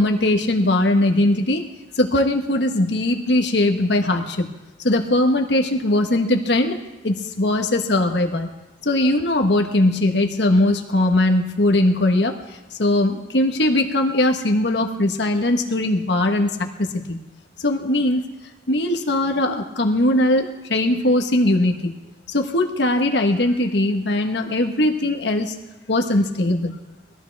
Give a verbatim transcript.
fermentation, war, and identity. So Korean food is deeply shaped by hardship. So the fermentation wasn't a trend; it was a survival. So you know about kimchi, right? It's the most common food in Korea. So kimchi become a symbol of resilience during war and scarcity. So means meals are uh, communal, reinforcing unity. So food carried identity when uh, everything else was unstable.